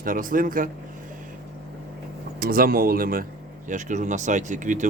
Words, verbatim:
Та рослинка. Замовили ми, я ж кажу, на сайті квіти